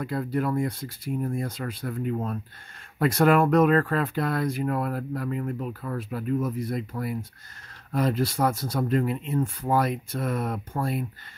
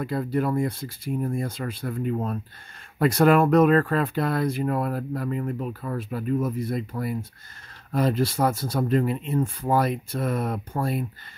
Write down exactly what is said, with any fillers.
like I did on the F sixteen and the S R seventy-one. Like I said, I don't build aircraft, guys, you know, and I, I mainly build cars, but I do love these egg planes. I uh, just thought since I'm doing an in-flight uh, plane,